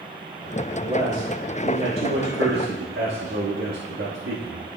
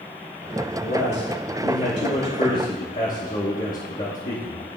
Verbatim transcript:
Last, we had too much courtesy to pass this over against without speaking.